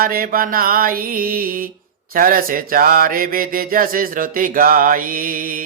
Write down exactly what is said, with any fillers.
रे बनाई, छर से चार वेद जस श्रुति गाई।